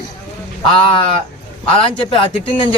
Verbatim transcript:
అలా అని చెప్పి ఆ తిట్టిందని